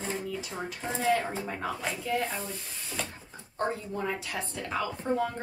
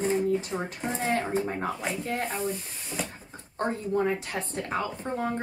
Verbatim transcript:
going to need to return it, or you might not like it, I would, or you want to test it out for longer